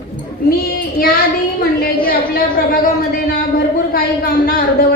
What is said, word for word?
मी याआधी म्हणले की आपल्या प्रभागामध्ये ना भरपूर काही काम ना अर्धवट